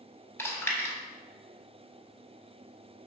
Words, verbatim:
(no speech)